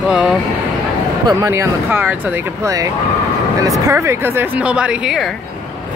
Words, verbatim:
Well, put money on the card so they can play. And it's perfect because there's nobody here.